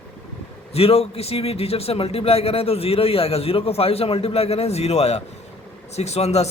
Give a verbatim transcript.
zero किसी भी digit से मल्टीप्लाई करें तो ज़ीरो ही आएगा, ज़ीरो को फाइव से मल्टीप्लाई करें ज़ीरो आया, सिक्स वन ज़ा